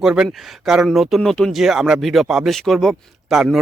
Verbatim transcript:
করবেন, কারণ নতুন নতুন যে আমরা ভিডিও পাবলিশ করব তার